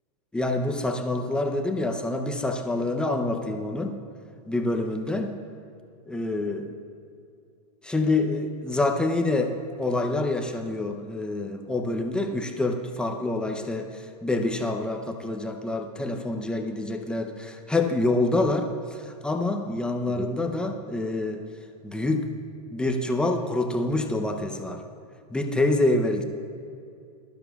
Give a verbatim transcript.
Yani bu saçmalıklar dedim ya, sana bir saçmalığını anlatayım onun bir bölümünden. Ee, Şimdi e, zaten yine olaylar yaşanıyor e, o bölümde. Üç dört farklı olay işte, baby shower'a katılacaklar, telefoncuya gidecekler. Hep yoldalar ama yanlarında da e, büyük bir çuval kurutulmuş domates var. Bir teyzeye verecek.